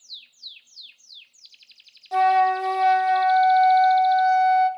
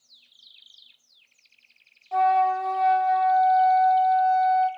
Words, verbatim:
(no speech)